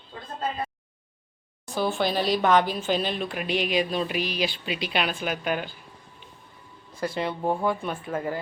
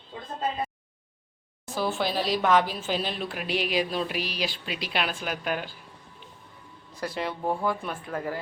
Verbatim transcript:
So finally ಭಾಬಿನ final look ready ಆಗ್ಯದ ನೋಡ್ರಿ. ಎಷ್ಟು ಪ್ರಿಟಿ ಕಾಣಿಸ್ಲತ್ತಾರ. ಸಚ್ में बहुत मस्त लग रहा है.